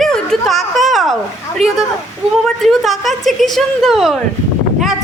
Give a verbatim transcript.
একটু তাকাও, রিও তো বাবা রিও তাকাচ্ছে কি সুন্দর।